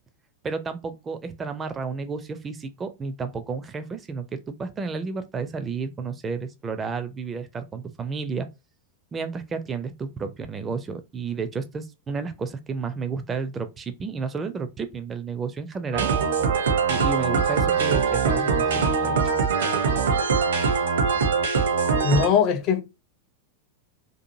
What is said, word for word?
pero tampoco estar amarrado a un negocio físico, ni tampoco a un jefe, sino que tú puedes tener la libertad de salir, conocer, explorar, vivir, estar con tu familia, mientras que atiendes tu propio negocio. Y de hecho, esta es una de las cosas que más me gusta del dropshipping, y no solo del dropshipping, del negocio en general. Y, y me gusta eso que, que estamos haciendo. No, es que